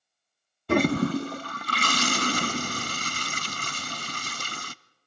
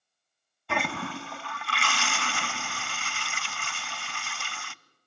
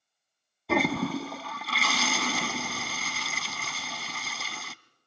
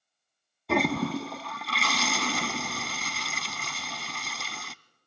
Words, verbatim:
(no speech)